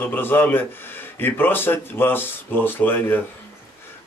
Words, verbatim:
образами і просять вас благословення